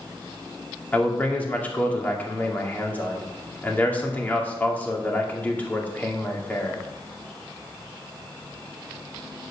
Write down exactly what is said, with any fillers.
I will bring as much gold as I can lay my hands on, and there is something else also that I can do towards paying my fare.